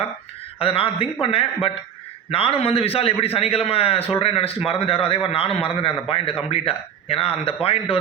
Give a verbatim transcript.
அதை நான் திங்க் பண்ணேன். பட் நானும் வந்து விஷால் எப்படி சனிக்கிழமை சொல்கிறேன்னு நினச்சிட்டு மறந்துட்டாரோ அதே மாதிரி நானும் மறந்துட்டேன் அந்த பாயிண்ட்டை கம்ப்ளீட்டாக. ஏன்னா அந்த பாயிண்ட்